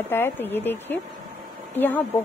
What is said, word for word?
है। तो ये देखिए यहाँ